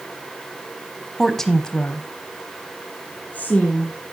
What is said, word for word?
fourteenth row, seam